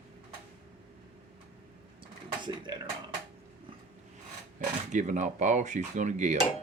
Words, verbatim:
See that or not. Haven't given up all she's going to give.